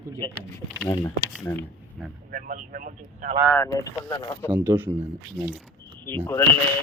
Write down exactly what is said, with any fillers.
నాన్న నాన్న నాన్న మిమ్మల్ని మిమ్మల్ని చాలా నేర్చుకున్నాను. సంతోషం నాన్న. నాన్న ఈ గొర్రెల్ని